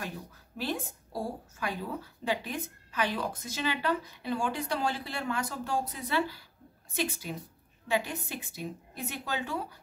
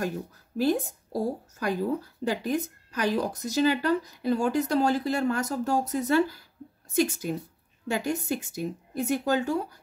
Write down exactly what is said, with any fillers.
five means O five, that is five oxygen atom. And what is the molecular mass of the oxygen? sixteen, that is sixteen is equal to